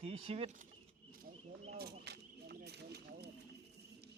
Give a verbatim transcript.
ถีชีวิตเขาชนเราครับยังไม่ได้ชนเขา